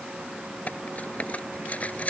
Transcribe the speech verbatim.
(no speech)